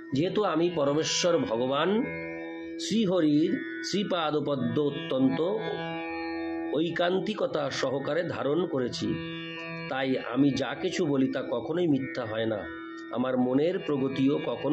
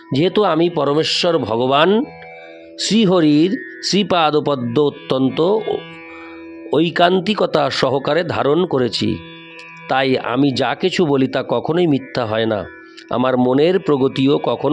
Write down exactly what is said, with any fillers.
যেহেতু আমি পরমেশ্বর ভগবান শ্রীহরির শ্রীপাদপদ্ম অত্যন্ত ঐকান্তিকতা সহকারে ধারণ করেছি, তাই আমি যা কিছু বলি তা কখনোই মিথ্যা হয় না। আমার মনের প্রগতিও কখনো